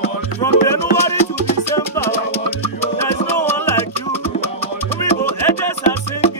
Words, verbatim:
From January to December, there's no one like you. We go edges are singing.